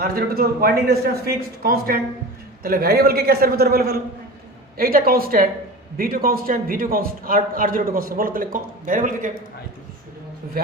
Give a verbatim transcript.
আর যেটা তো winding resistance fixed constant, তাহলে ভ্যারিয়েবল কে কেসের ভিতরে বলে ফেলো, এইটা constant V to constant V to constant R R zero to constant, বলো তাহলে ভ্যারিয়েবল কে